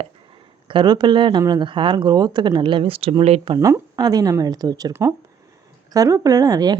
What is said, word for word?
கருவேப்பிலை நம்மளை அந்த ஹேர் க்ரோத்துக்கு நல்லாவே ஸ்டிமுலேட் பண்ணோம், அதையும் நம்ம எடுத்து வச்சுருக்கோம். கருவேப்பிலையில் நிறைய